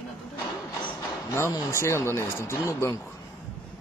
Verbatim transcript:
Não, não chega, Andonês, estão tudo no banco.